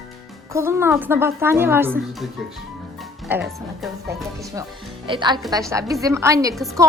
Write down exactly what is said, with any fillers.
Kolunun altına battaniye varsa. Evet, sana kırmızı pek yakışmıyor. Evet arkadaşlar, bizim anne kız